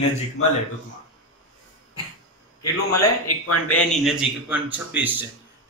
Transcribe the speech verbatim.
નજીકમાં લે ટૂંકમાં કેટલું મળે એક પોઈન્ટ બે ની નજીક એક પોઈન્ટ છવ્વીસ છે